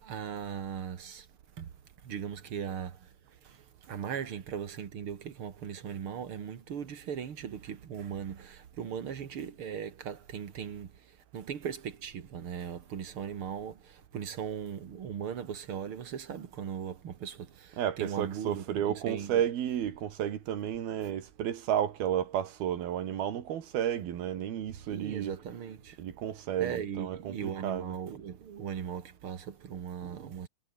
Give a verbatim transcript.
as, digamos que a, a margem para você entender o que é uma punição animal é muito diferente do que para um humano. Para o humano a gente é, tem, tem, não tem perspectiva, né? A punição animal, punição humana, você olha e você sabe quando uma pessoa é, a tem pessoa um abuso, que sofreu consegue, consegue também, né, expressar o que ela passou, né? O animal não consegue, né? Nem isso ele, exatamente. ele consegue, é, então e, é complicado. E o animal, o animal que passa por uma, uma